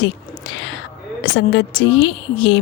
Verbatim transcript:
नमस्ते संगत जी। ये